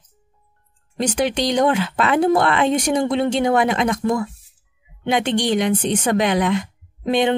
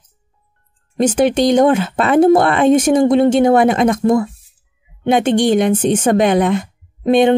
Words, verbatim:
Mister Taylor, paano mo aayusin ang gulong ginawa ng anak mo? Natigilan si Isabella. Merong